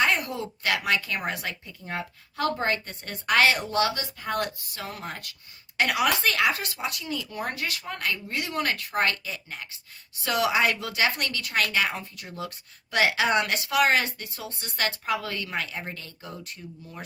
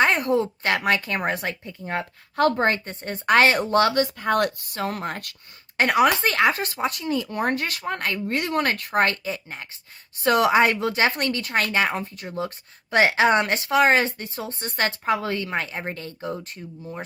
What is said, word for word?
I hope that my camera is like picking up how bright this is. I love this palette so much. And honestly, after swatching the orangish one, I really want to try it next. So I will definitely be trying that on future looks. But um, as far as the Solstice, that's probably my everyday go-to more